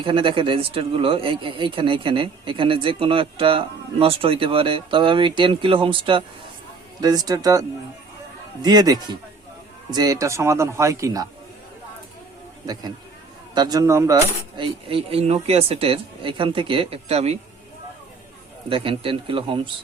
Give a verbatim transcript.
এখানে দেখেন রেজিস্টার গুলো এইখানে এখানে এখানে যে কোনো একটা নষ্ট হইতে পারে। তবে আমি টেন কিলো হোমসটা রেজিস্টারটা দিয়ে দেখি যে এটা সমাধান হয় কি না। দেখেন তার জন্য আমরা এই এই নোকিয়া সেটের এইখান থেকে একটা আমি দেখেন টেন কিলো হোমস